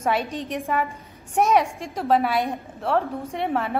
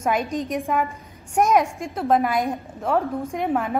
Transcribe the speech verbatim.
society के साथ सह अस्तित्व बनाए और दूसरे मानव